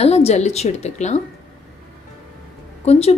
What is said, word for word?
நல்லா ஜல்லிச்சு எடுத்துக்கலாம். கொஞ்சம்